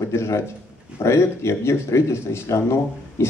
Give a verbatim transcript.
поддержать проект и объект строительства, если оно не